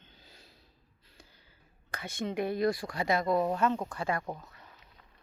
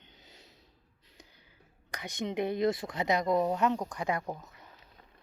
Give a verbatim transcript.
가신대 여수 가다고 한국 가다고